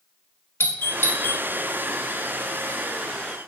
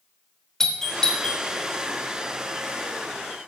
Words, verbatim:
(no speech)